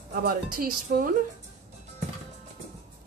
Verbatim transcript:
about a teaspoon